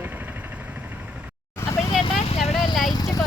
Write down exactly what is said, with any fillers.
അപ്പോഴേക്കും അവിടെ ലൈറ്റ്